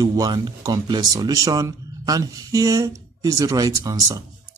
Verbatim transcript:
one complex solution, and here is the right answer.